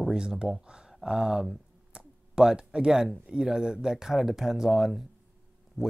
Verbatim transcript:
reasonable. Um, but again, you know, that, that kind of depends on